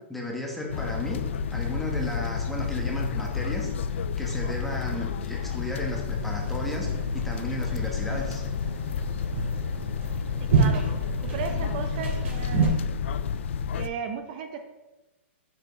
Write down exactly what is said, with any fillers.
debería ser para mí alguna de las, bueno, aquí le llaman materias que se deban estudiar en las preparatorias y también en las universidades. Sí, claro. ¿Tú crees entonces? Eh, mucha gente